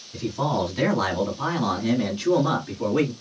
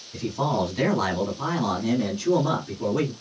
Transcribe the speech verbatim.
If he falls, they're liable to pile on him and chew him up before we